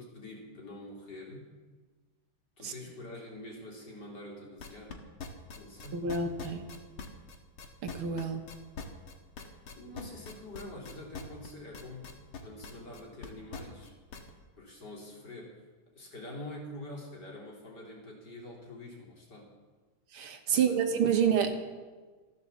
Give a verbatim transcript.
pedir para não morrer, tu tens coragem de mesmo assim mandar eu te desenhar? Cruel, pai. É cruel. Não sei se é cruel, às vezes até pode ser. É como quando se manda a bater animais porque estão a sofrer. Se calhar não é cruel, se calhar é uma forma de empatia e de altruísmo, lá está. Sim, mas imagina.